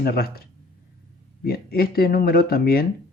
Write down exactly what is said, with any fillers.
arrastre. Bien, este número también